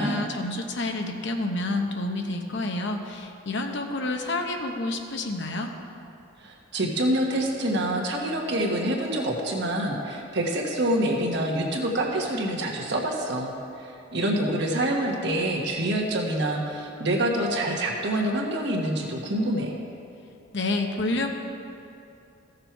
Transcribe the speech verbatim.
점수 차이를 느껴보면 도움이 될 거예요. 이런 도구를 사용해보고 싶으신가요? 집중력 테스트나 창의력 계획은 해본 적 없지만 백색 소음 앱이나 유튜브 카페 소리는 자주 써봤어. 이런 도구를 사용할 때 주의할 점이나 뇌가 더 잘 작동하는 환경이 있는지도 궁금해. 네, 볼륨